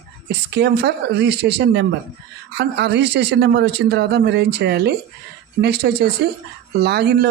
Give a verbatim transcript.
It's came for registration number. And ఆ registration number వచ్చిన తర్వాత మీరు ఏం చేయాలి, నెక్స్ట్ వచ్చేసి లాగిన్లో